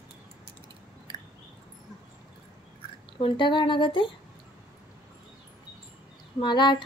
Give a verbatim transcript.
कोणत्या गाण्यागं ते मला आठ